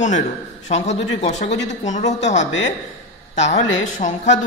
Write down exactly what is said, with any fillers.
পনেরো। সংখ্যা দুটির গসাগু যদি পনেরো হতে হবে তাহলে সংখ্যা